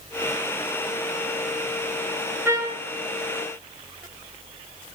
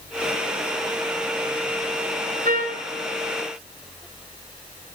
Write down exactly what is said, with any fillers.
(no speech)